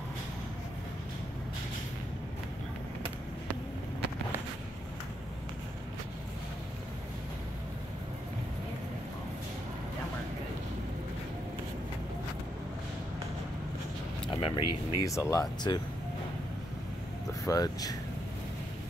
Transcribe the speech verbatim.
I remember eating these a lot too. The fudge.